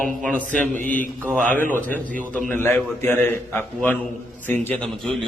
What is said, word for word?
પણ સેમ ઈ આવેલો છે, જેવું તમને લાઈવ અત્યારે આ કુવાનું સીન છે તમે જોઈ લો।